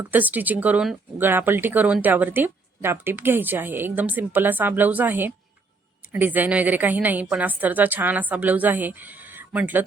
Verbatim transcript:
फक्त स्टिचिंग करून गळापलटी करून त्यावरती दाबटीप घ्यायची आहे. एकदम सिंपल असा ब्लाऊज आहे, डिझाईन वगैरे काही नाही, पण अस्तरचा छान असा ब्लाऊज आहे. म्हटलं